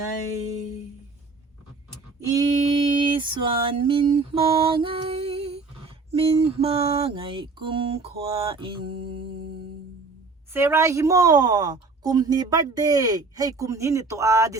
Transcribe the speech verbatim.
Y soạn min ma ngay min ma ngay kum khoa in Sarah himo kum ni birthday hey kum ni ni to a